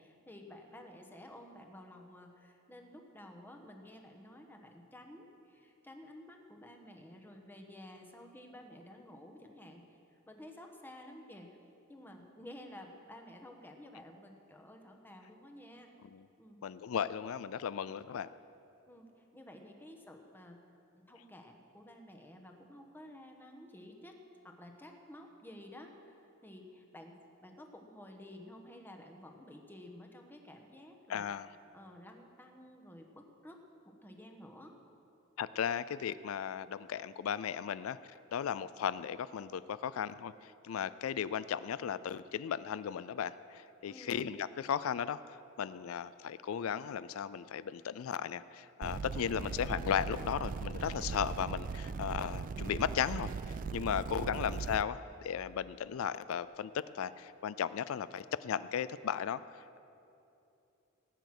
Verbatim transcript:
thì bạn ba mẹ sẽ ôm bạn vào lòng à. Nên lúc đầu á, mình nghe bạn nói là bạn tránh tránh ánh mắt của ba mẹ, rồi về nhà sau khi ba mẹ đã ngủ chẳng hạn, mình thấy xót xa lắm kìa. Nhưng mà nghe là ba mẹ thông cảm cho bạn, mình trời ơi thở phào luôn đó nha. Ừ. Mình cũng vậy luôn á, mình rất là mừng luôn các bạn. Ừ. Như vậy thì cái sự mà thông cảm của ba mẹ và cũng không có la mắng chỉ trích hoặc là trách móc gì đó, thì bạn bạn có phục hồi liền không, hay là bạn vẫn bị chìm ở trong cái cảm giác là À, ờ, lăn tăn rồi bứt rứt một thời gian nữa? thật ra cái việc mà đồng cảm của ba mẹ mình á, đó là một phần để góp mình vượt qua khó khăn thôi. Nhưng mà cái điều quan trọng nhất là từ chính bản thân của mình đó bạn. Thì khi mình gặp Ừm, cái khó khăn đó đó, mình, à, phải cố gắng làm sao mình phải bình tĩnh lại nè. À, tất nhiên là mình sẽ hoảng loạn lúc đó rồi, mình rất là sợ và mình, à, chuẩn bị mất trắng rồi. Nhưng mà cố gắng làm sao á để bình tĩnh lại và phân tích, và quan trọng nhất đó là phải chấp nhận cái thất bại đó.